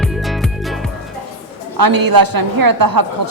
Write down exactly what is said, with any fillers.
I'm Edie Lush, and I'm here at the Hub Culture